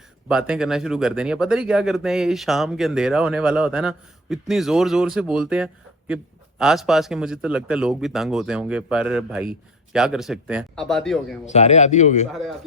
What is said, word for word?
बातें करना शुरू कर देनी है। पता नहीं क्या करते हैं, ये शाम के अंधेरा होने वाला होता है ना, इतनी ज़ोर ज़ोर से बोलते हैं कि आसपास के मुझे तो लगता है लोग भी तंग होते होंगे, पर भाई क्या कर सकते हैं, अब आदी हो गए, सारे आदी हो गए।